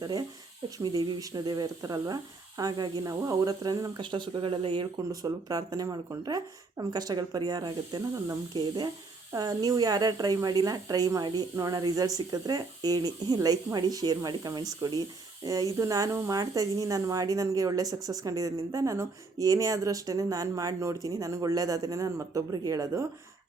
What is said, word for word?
ಇರ್ತಾರೆ, ಲಕ್ಷ್ಮೀದೇವಿ ವಿಷ್ಣುದೇವಿ ಇರ್ತಾರಲ್ವ. ಹಾಗಾಗಿ ನಾವು ಅವ್ರ ಹತ್ರನೇ ನಮ್ಮ ಕಷ್ಟ ಸುಖಗಳೆಲ್ಲ ಹೇಳ್ಕೊಂಡು ಸ್ವಲ್ಪ ಪ್ರಾರ್ಥನೆ ಮಾಡಿಕೊಂಡ್ರೆ ನಮ್ಮ ಕಷ್ಟಗಳು ಪರಿಹಾರ ಆಗುತ್ತೆ ಅನ್ನೋದೊಂದು ನಂಬಿಕೆ ಇದೆ. ನೀವು ಯಾರ್ಯಾರು ಟ್ರೈ ಮಾಡಿಲ್ಲ ಟ್ರೈ ಮಾಡಿ ನೋಡೋಣ, ರಿಸಲ್ಟ್ ಸಿಕ್ಕಿದ್ರೆ ಹೇಳಿ, ಲೈಕ್ ಮಾಡಿ, ಶೇರ್ ಮಾಡಿ, ಕಮೆಂಟ್ಸ್ ಕೊಡಿ. ಇದು ನಾನು ಮಾಡ್ತಾಯಿದ್ದೀನಿ, ನಾನು ಮಾಡಿ ನನಗೆ ಒಳ್ಳೆ ಸಕ್ಸಸ್ ಕಂಡಿದ್ದರಿಂದ ನಾನು ಏನೇ ಆದರೂ ಅಷ್ಟೇ ನಾನು ಮಾಡಿ ನೋಡ್ತೀನಿ, ನನಗೆ ಒಳ್ಳೇದಾದ್ರೆ ನಾನು ಮತ್ತೊಬ್ರಿಗೆ ಹೇಳೋದು.